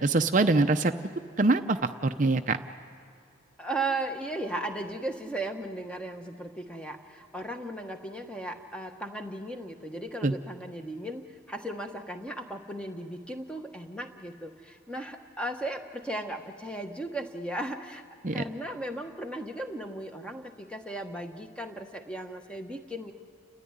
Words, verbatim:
Eee, sesuai dengan resep itu kenapa faktornya ya, Kak? Eee, iya ya, ada juga sih saya mendengar yang seperti kayak orang menanggapinya kayak, eee, tangan dingin gitu. Jadi kalau Bet tangannya dingin, hasil masakannya apa pun yang dibikin tuh enak gitu. Nah, eee, saya percaya nggak percaya juga sih ya, Iya. karena memang pernah juga menemui orang ketika saya bagikan resep yang saya bikin.